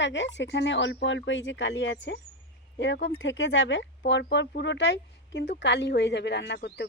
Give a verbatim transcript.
আগে সেখানে অল্প অল্প এই যে কালি আছে, এরকম থেকে যাবে পরপর পুরোটাই কিন্তু কালি হয়ে যাবে রান্না করতে